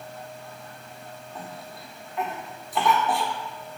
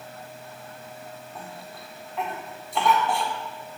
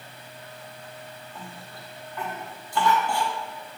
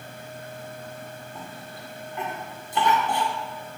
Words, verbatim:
(no speech)